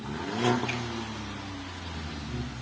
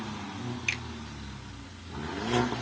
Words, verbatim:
(no speech)